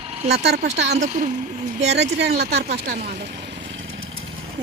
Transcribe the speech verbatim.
latar pasta andopur beraj reng latar pasta no ado